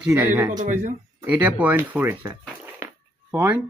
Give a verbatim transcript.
three nine হ্যাঁ, এটা point four eight sir, point